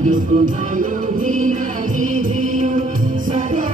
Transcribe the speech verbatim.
Yo